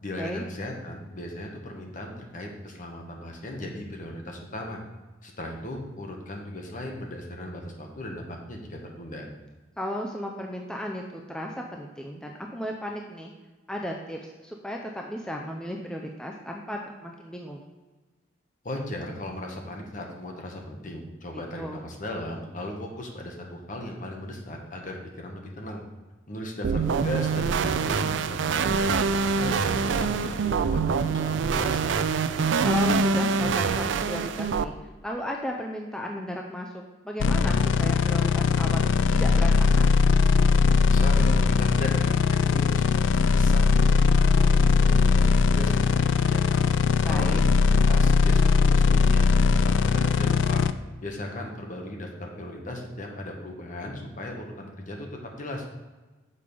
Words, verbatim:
Di layanan Oke. kesehatan, biasanya tuh permintaan terkait keselamatan pasien jadi prioritas utama. Setelah itu, urutkan tugas lain berdasarkan batas waktu dan dampaknya jika tertunda. Kalau semua permintaan itu terasa penting dan aku mulai panik nih, ada tips supaya tetap bisa memilih prioritas tanpa makin bingung. Wajar kalau merasa panik saat semua terasa penting. Coba tarik Gitu. napas dalam, lalu fokus pada satu hal yang paling mendesak agar pikiran lebih tenang. Menulis daftar tugas dan mengatur prioritas bisa membantu membuat kamu cepat fokus. Kalau sudah selesai satu prioritas nih, lalu ada permintaan mendadak masuk, bagaimana supaya prioritas awal itu tidak berantakan? Saat ada permintaan mendadak, prioritas utama bisa menjadi tugas yang akan dikerjakan. Kalau Baik. prioritas biasanya tugas lainnya tanpa kerja lupa. Biasakan perbarui daftar prioritas setiap ada perubahan supaya urutan kerja itu tetap jelas.